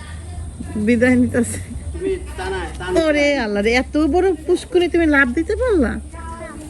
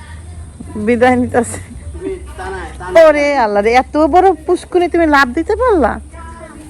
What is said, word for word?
বিদায় নিতেছে। ওরে আল্লাহ রে, এত বড় পুষ্কুনি তুমি লাভ দিতে পারলা?